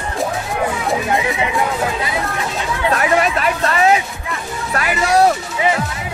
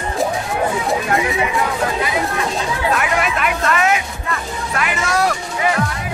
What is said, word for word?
side side side side